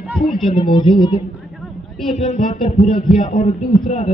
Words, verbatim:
फूलचंद मौजूद एक रन बनाकर पूरा किया और दूसरा